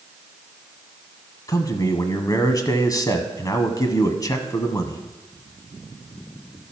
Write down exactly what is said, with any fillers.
Come to me when your marriage day is set, and I will give you a check for the money.